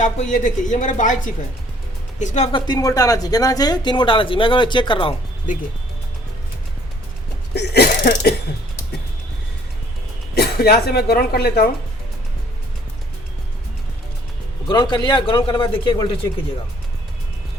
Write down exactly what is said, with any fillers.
आपको ये देखिए, ये मेरा बाइक चिप है, इसमें आपका तीन वोल्ट आना चाहिए। कितना आना चाहिए? तीन वोल्ट आना चाहिए। मैं चेक कर रहा हूँ, देखिए यहाँ से मैं ग्राउंड कर लेता हूँ। ग्राउंड कर लिया। ग्राउंड करने के बाद देखिए वोल्टेज चेक कीजिएगा।